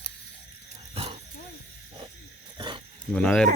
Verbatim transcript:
Bueno, a ver.